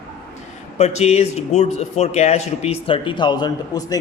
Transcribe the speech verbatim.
purchased goods for cash rupees thirty thousand, उसने